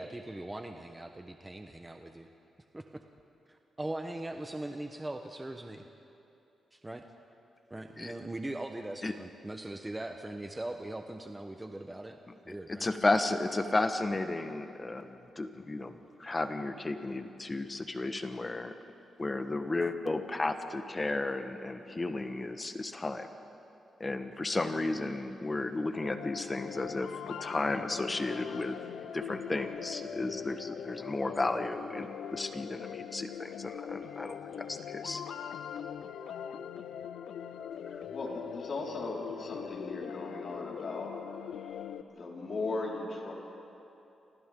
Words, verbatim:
People be wanting to hang out. They'd be paying to hang out with you. Oh, I hang out with someone that needs help. It serves me. Right? Right? You know, we do all do that. Most of us do that. A friend needs help. We help them. So now we feel good about it. Weird, it's right? a fasc- It's a fascinating, uh, you know, having your cake and eat it too situation where where the real path to care and, and healing is is time. And for some reason, we're looking at these things as if the time associated with different things is there's there's more value in the speed and immediacy of things, and, and I don't think that's the case. Well, there's also something here going on about the more you try